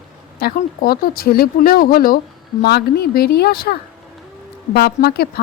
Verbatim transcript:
এখন কত ছেলেপুলেও হলো মাগনি বেরিয়ে আসা, বাপ মাকে